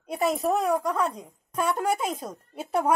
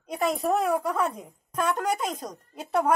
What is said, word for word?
ये तैसो एगो कहा जे साथ में तैसो इत तो